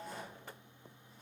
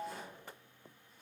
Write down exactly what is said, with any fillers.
(no speech)